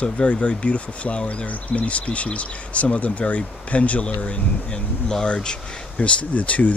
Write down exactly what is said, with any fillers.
A very, very beautiful flower. There are many species, some of them very pendular and, and large. Here's the two